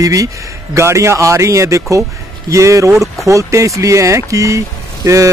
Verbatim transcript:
भी गाड़ियां आ रही हैं। देखो ये रोड खोलते हैं इसलिए हैं कि